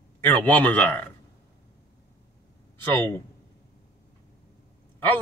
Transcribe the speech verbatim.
in a woman's eyes. So